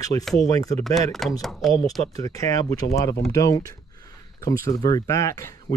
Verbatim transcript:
actually full length of the bed. It comes almost up to the cab, which a lot of them don't. It comes to the very back, which